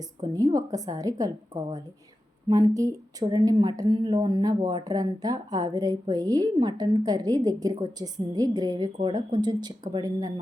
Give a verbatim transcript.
వేసుకుని ఒక్కసారి కలుపుకోవాలి. మనకి చూడండి మటన్లో ఉన్న వాటర్ అంతా ఆవిరైపోయి మటన్ కర్రీ దగ్గరికి వచ్చేసింది. గ్రేవీ కూడా కొంచెం చిక్కబడింది అన్నమాట.